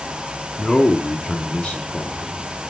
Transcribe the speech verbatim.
"No," returned Missus Parker.